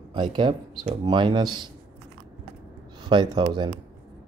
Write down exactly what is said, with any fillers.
I cap, so minus five thousand.